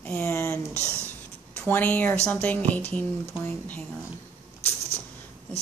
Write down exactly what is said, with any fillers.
and twenty or something, eighteen point, hang on.